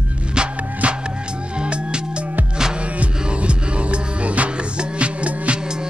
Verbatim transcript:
(no speech)